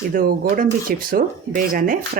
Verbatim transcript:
ಇದು ಗೋಡಂಬಿ ಚಿಪ್ಸು ಬೇಗನೆ ಫ್ರೈ